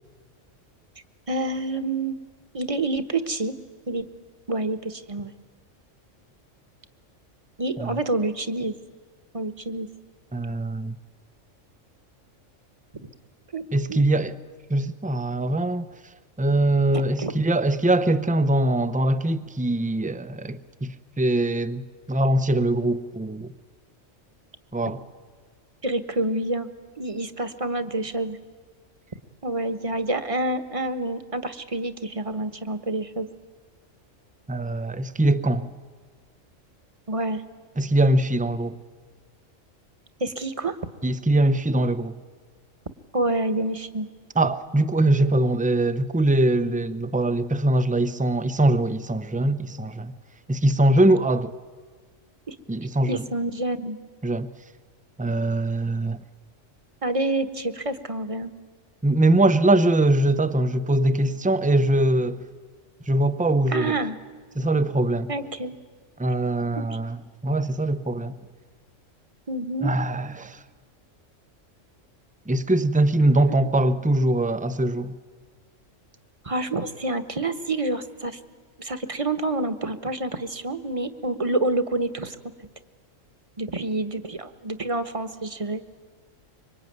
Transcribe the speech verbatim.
Euh, il est, il est petit. Il est, ouais, il est petit en vrai. Il- en Euh, fait, on l'utilise. On l'utilise. euh, est-ce qu'il y a, je sais pas, vraiment, euh, est-ce qu'il y a, est-ce qu'il y a quelqu'un dans, dans la clique qui, euh, qui fait ralentir le groupe ou, voilà. Je dirais que oui, hein. Il, il se passe pas mal de choses. Ouais, il y a, il y a un, un, un particulier qui fait ralentir un peu les choses. Euh, est-ce qu'il est con? Ouais. Est-ce qu'il y a une fille dans le groupe? Est-ce qu'il quoi? Est-ce qu'il y a une fille dans le groupe? Ouais, il y a une fille. Ah, du coup, euh, j'ai pas demandé. euh, Du coup, les, les, voilà, les personnages là, ils sont, ils sont jeunes, oui, ils sont jeunes, ils sont jeunes. Est-ce qu'ils sont jeunes ou ados? Ils, ils sont Ils jeunes, sont jeunes. jeunes. Euh, Allez, tu es presque en vrai. mais moi, je- là, je, je t'attends, je pose des questions et je, je vois pas où je vais. Ah, C'est ça le problème. ok. Ok. Euh, ouais, c'est ça le problème. Mhm. Euh, Est-ce que c'est un film dont on parle toujours euh, à ce jour? Franchement, c'est un classique. Genre, ça, f- ça fait très longtemps qu'on n'en parle pas, j'ai l'impression. Mais on, le- on le connaît tous, en fait. Depuis, depuis, depuis l'enfance, je dirais.